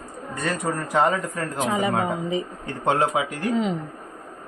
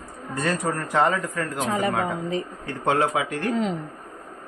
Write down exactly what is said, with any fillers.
Design చూడండి చాలా different గా ఉంది. ఇది పల్లో పాటు, ఇది